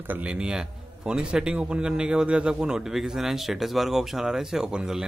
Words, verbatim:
कर लेनी है। फोन की सेटिंग ओपन करने के बाद गाइस आपको नोटिफिकेशन एंड स्टेटस बार का ऑप्शन आ रहा है, इसे ओपन कर लेना।